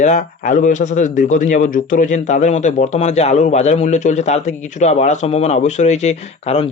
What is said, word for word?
যারা আলু ব্যবসার সাথে দীর্ঘদিন যাবত যুক্ত রয়েছেন তাদের মতে বর্তমানে যে আলুর বাজার মূল্য চলছে তার থেকে কিছুটা বাড়ার সম্ভাবনা অবশ্যই রয়েছে, কারণ